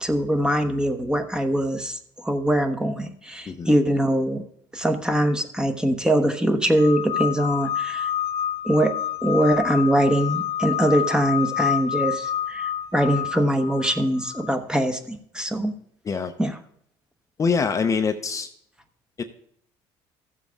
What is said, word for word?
to remind me of where I was or where I'm going. Mm-hmm. You know, sometimes I can tell the future, depends on where where I'm writing, and other times I'm just writing for my emotions about past things. So yeah. Yeah. Well, yeah, I mean, it's it